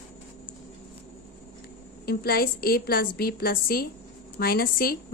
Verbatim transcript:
implies A plus B plus C minus C